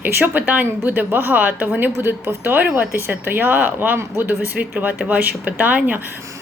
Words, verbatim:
Якщо питань буде багато, вони будуть повторюватися, то я вам буду висвітлювати ваші питання